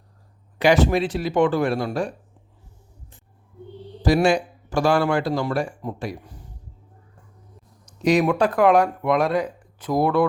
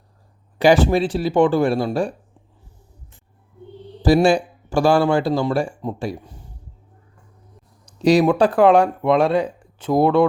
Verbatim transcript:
Kashmiri chilli powder വരുന്നുണ്ട്. പിന്നെ പ്രധാനമായിട്ടും നമ്മുടെ മുട്ടയും. ഈ മുട്ടക്കാളാൻ വളരെ ചൂടോട്